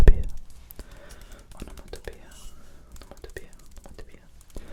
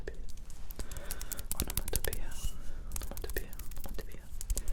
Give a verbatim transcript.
onomatopeia, onomatopeia, onomatopeia,